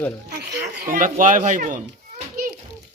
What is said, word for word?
তোমরা কয় ভাই বোন?